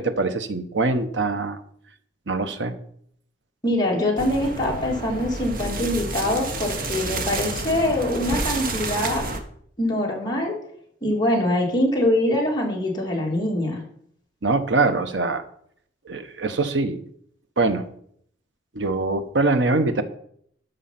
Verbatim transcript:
¿Te parece cincuenta? No lo sé. Mira, yo también estaba pensando en cincuenta invitados porque me parece una cantidad normal y bueno, hay que incluir a los amiguitos de la niña. No, claro, o sea, eh, eso sí. Bueno, yo planeo invitar.